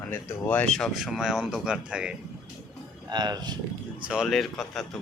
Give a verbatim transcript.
মানে ধোঁয়ায় সব সময় অন্ধকার থাকে। আর জলের কথা তো